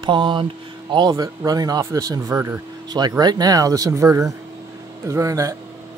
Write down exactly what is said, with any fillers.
pond, all of it running off of this inverter. So like right now, this inverter is running at